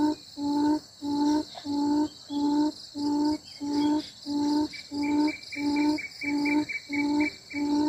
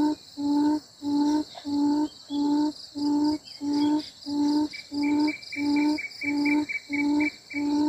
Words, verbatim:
(no speech)